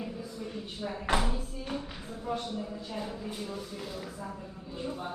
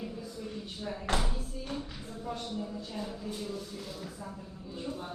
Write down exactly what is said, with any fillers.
Присутні члени комісії, запрошений начальник відділу освіти Олександр Новичук.